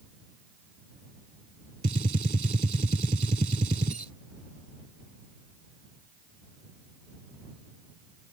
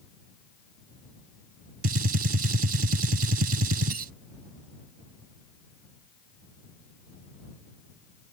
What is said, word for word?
(no speech)